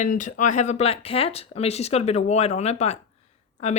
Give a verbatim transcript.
And I have a black cat. I mean, she's got a bit of white on her, but I